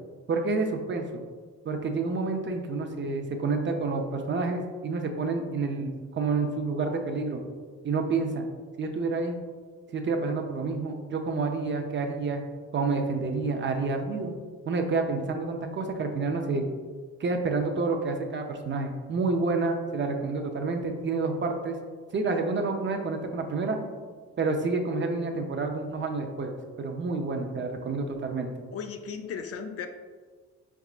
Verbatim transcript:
¿Por qué de suspenso? Porque llega un momento en que uno se, se conecta con los personajes y uno se pone en el, como en su lugar de peligro y no piensa, si yo estuviera ahí, si yo estuviera pasando por lo mismo, yo cómo haría, qué haría, cómo me defendería, haría ruido. Uno se queda pensando tantas cosas que al final no se queda esperando todo lo que hace cada personaje. Muy buena, se la recomiendo totalmente. Tiene dos partes. Sí, la segunda no, no se conecta con la primera, pero sigue como esa línea temporal unos años después. Pero muy buena, te la recomiendo totalmente. Oye, qué interesante.